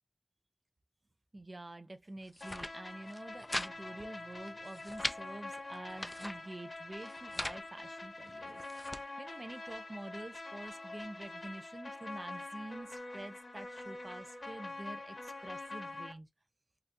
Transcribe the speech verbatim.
Yeah, definitely. And you know, the editorial work often serves as the gateway to high fashion careers. You know, many top models first gained recognition through magazine spreads that showcasted their expressive range.